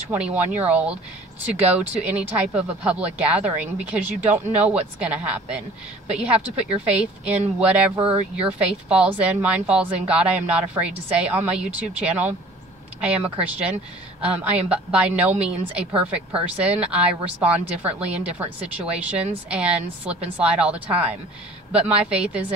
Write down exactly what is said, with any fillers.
twenty-one year old to go to any type of a public gathering, because you don't know what's going to happen. But you have to put your faith in whatever your faith falls in. Mine falls in God. I am not afraid to say on my YouTube channel, I am a Christian. Um, I am by no means a perfect person. I respond differently in different situations and slip and slide all the time. But my faith is in